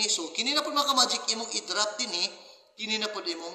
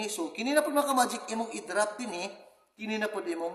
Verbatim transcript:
So, kini na po mga ka-magic imong i-drop din eh, kini na po imong